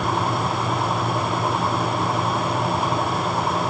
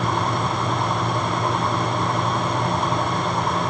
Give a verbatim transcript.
(no speech)